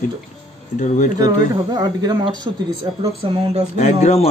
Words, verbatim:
এটা এটার ওয়েট কত? এটা ওয়েট হবে আট গ্রাম আটশো তিরিশ অ্যাপ্রক্স অ্যামাউন্ট আসবে এক গ্রাম